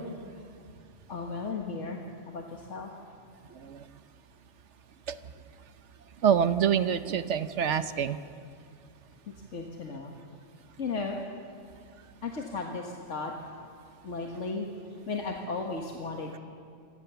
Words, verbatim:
All well in here. How about yourself? Oh, I'm doing good too. Thanks for asking. It's good to know. You know, I just have this thought lately. I mean, I've always wanted